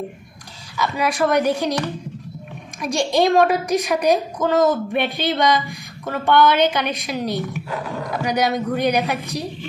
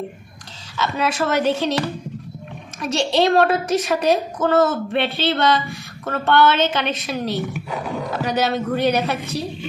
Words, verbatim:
আপনারা সবাই দেখে নিন যে এই মোটরটির সাথে কোনো ব্যাটারি বা কোনো পাওয়ারের কানেকশন নেই। আপনাদের আমি ঘুরিয়ে দেখাচ্ছি।